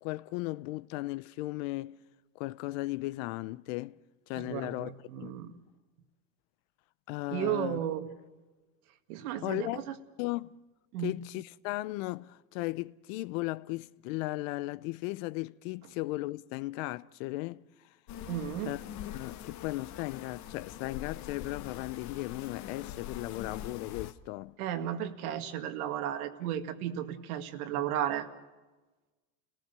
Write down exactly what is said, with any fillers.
qualcuno butta nel fiume qualcosa di pesante, cioè nella Guarda, rota. mhmm, io Uh, io sono Ho sai cosa s letto mh. che ci stanno, cioè che tipo l'acquis- la, la- la difesa del tizio, quello che sta in carcere, Mh. eh, che poi non sta in carcere, sta in carcere però fa avanti e indietro, mo esce per lavorare pure questo. Eh, ma perché esce per lavorare? Tu hai capito perché esce per lavorare?